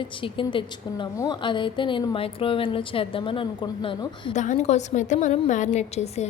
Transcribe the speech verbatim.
Chicken తెచ్చుకున్నాము. అదైతే నేను మైక్రోవేవ్లో చేద్దామని అనుకుంటున్నాను. దానికోసం అయితే మనం మ్యారినేట్ చేసేయాలి.